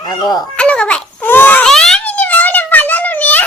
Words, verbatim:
Ako. Ano ka ba? Eh, hindi ba ako ng palo niya?